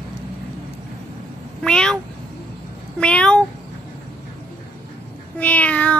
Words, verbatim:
Meow. Meow. Meow.